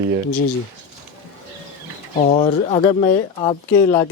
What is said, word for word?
है। जी जी। और अगर मैं आपके इलाके